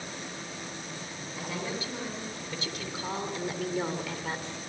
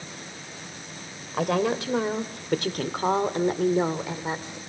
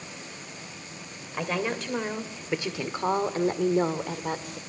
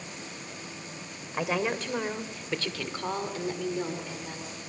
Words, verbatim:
I dine out tomorrow, but you can call and let me know at about